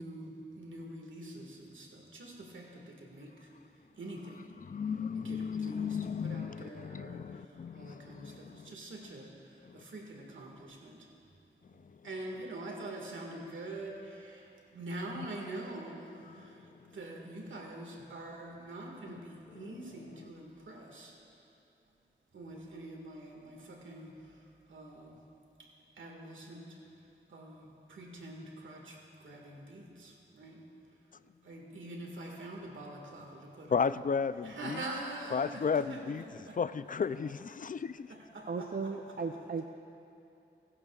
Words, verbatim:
new releases and stuff. Just the fact that they could make anything and get it released and put out there, all that kind of stuff. It's just such a, a freaking accomplishment. And, you know, I thought it sounded good. Now I know that you guys are not going to be easy to impress with any of my, my fucking uh, adolescent uh, pretend crotch-grabbing beats, right? I, even if I found a balaclava to put crotch-grabbing beats? Crotch-grabbing beats is fucking crazy. Also, I... I